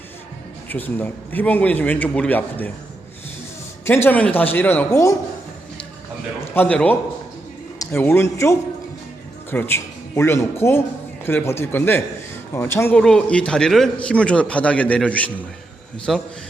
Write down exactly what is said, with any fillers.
좋습니다. 희범군이 지금 왼쪽 무릎이 아프대요. 괜찮으면 이제 다시 일어나고 반대로 반대로 네, 오른쪽 그렇죠. 올려놓고 그대로 버틸 건데 어, 참고로 이 다리를 힘을 줘서 바닥에 내려주시는 거예요. 그래서